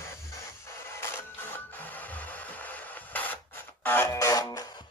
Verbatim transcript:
Um,